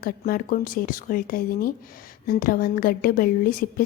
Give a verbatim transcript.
Cut ಮಾಡ್ಕೊಂಡು ಸೇರಿಸ್ಕೊಳ್ತಾ ಇದ್ದೀನಿ. ನಂತರ ಒಂದು ಗಡ್ಡೆ ಬೆಳ್ಳುಳ್ಳಿ ಸಿಪ್ಪೆ